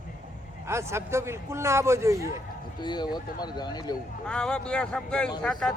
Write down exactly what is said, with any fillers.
આ શબ્દ બિલકુલ ના આવવો જોઈએ. તો એ હવે તમારે જાણી લેવું. હા, હવે બે શબ્દ